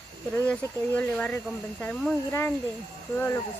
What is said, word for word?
pero yo sé que Dios le va a recompensar muy grande todo lo que